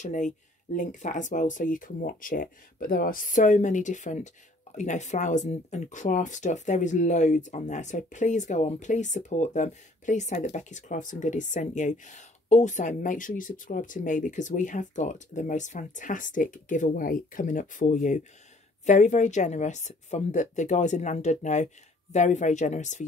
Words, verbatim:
actually link that as well so you can watch it. But there are so many different, you know, flowers and, and craft stuff. There is loads on there. So please go on, please support them. Please say that Becky's Crafts and Goodies sent you. Also, make sure you subscribe to me because we have got the most fantastic giveaway coming up for you. Very, very generous from the, the guys in Llandudno. Very, very generous for you.